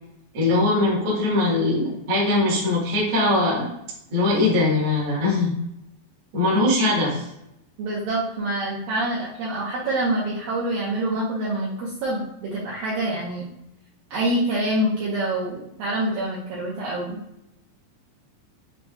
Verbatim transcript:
اللي هو من كتر ما الحاجة مش مضحكة و- اللي هو ايه ده يعني ما- وملهوش هدف. بالظبط، ما فعلا الافلام او حتى لما بيحاولوا يعملوا مغزى من القصة بتبقى حاجة يعني اي كلام كده، وفعلا بتبقى متكروتة قوي.